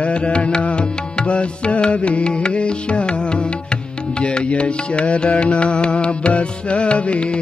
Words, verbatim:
ಶರಣ ಬಸವೇಶ, ಜಯ ಶರಣ ಬಸವೇಶ.